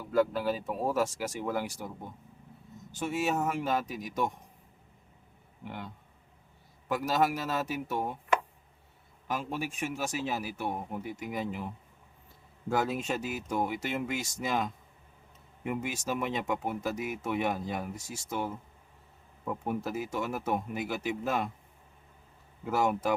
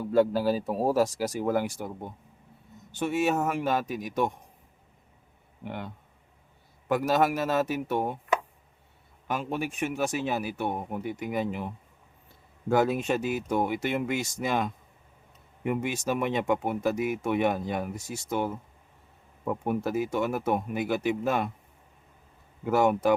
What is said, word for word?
vlog ng ganitong oras kasi walang istorbo. So ihahang natin ito. Uh, pag nahang na natin to, ang connection kasi niyan ito, kung titingnan nyo, galing siya dito, ito yung base niya. Yung base naman niya papunta dito, yan, yan, resistor papunta dito. Ano to? Negative na ground.